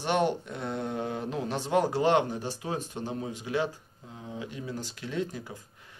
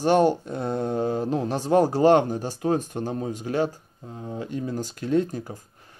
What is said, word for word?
Сказал, ну, назвал главное достоинство, на мой взгляд, именно скелетников.